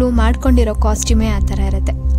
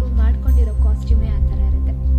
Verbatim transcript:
ಮಾಡ್ಕೊಂಡಿರೋ ಕಾಸ್ಟ್ಯೂಮೇ ಆ ಥರ ಇರುತ್ತೆ.